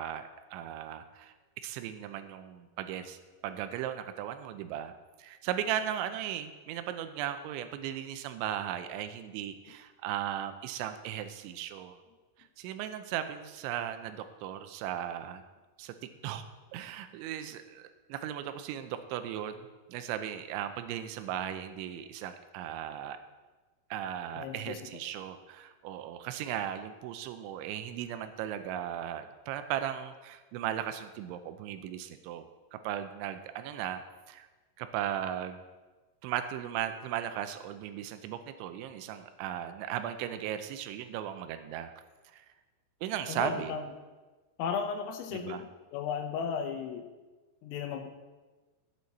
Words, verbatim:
Ah, ah, extreme naman yung pag-es paggagalaw ng katawan mo, 'di ba? Sabi nga ng ano, eh, may napanood nga ako, eh, ang paglilinis ng bahay ay hindi, ah, isang ehersisyo. Sino ba yung nagsabi sa na doktor sa sa TikTok? Is nakalimutan ko sinong doktor yun, nagsabi, ang paglilinis ng bahay hindi isang, ah, ah, Ehersisyo. ehersisyo. Oo, kasi nga yung puso mo, eh, hindi naman talaga para parang lumalakas yung tibok o bumibilis nito kapag nag-ano na, kapag tumati luma lumalakas o bumibilis ang tibok nito, yun isang, ah, na habang ika'y nag-ehersisyo yun daw ang maganda. Yun ang Sabagay sabi, tama. Parang ano kasi 'di siyempre ba? gawaing bahay, hindi naman